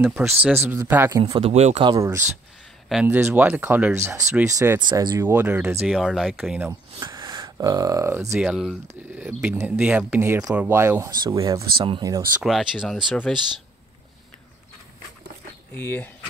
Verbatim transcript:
In the process of the packing for the wheel covers, and there's white colors, three sets as you ordered. They are like, you know, uh, they are been they have been here for a while, so we have some, you know, scratches on the surface. Here